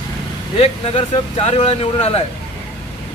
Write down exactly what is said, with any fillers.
एक नगरसेवक चार वेळा निवडून आलाय.